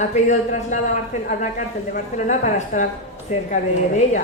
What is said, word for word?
Ha pedido el traslado a, Barcel- a una cárcel de Barcelona para estar cerca de, de ella.